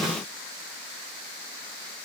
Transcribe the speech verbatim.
(no speech)